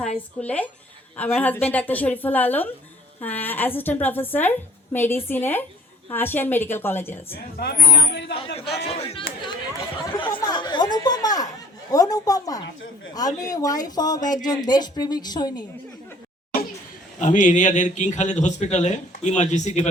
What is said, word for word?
High স্কুলে আমার husband doctor Shariful Alam assistant professor মেডিসিনের আসিয়ান মেডিকেল কলেজে আছে। অনুপমা অনুপমা আমি ওয়াইফ অফ একজন দেশপ্রেমিক সৈনিক। আমি এরিয়াদের কিং খালেদ হসপিটালে ইমার্জেন্সি